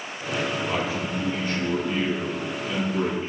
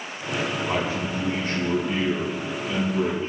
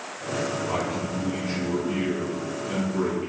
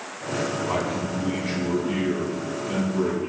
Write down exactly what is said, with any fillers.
I can please your ear and bring